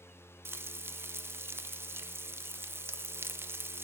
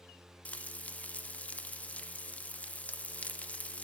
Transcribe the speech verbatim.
(no speech)